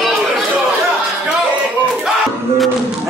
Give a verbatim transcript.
Let's go.